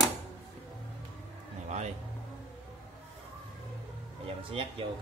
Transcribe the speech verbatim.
này bỏ đi. Bây giờ mình sẽ dắt vô